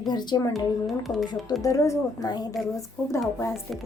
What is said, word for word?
घरची मंडळी म्हणून करू शकतो. दररोज होत नाही, दररोज खूप धावपळ असते.